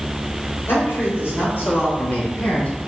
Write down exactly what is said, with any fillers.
That truth is not so often made apparent